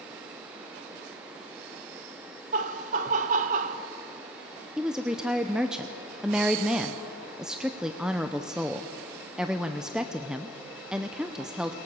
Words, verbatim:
He was a retired merchant, a married man, a strictly honorable soul. Everyone respected him, and the Countess held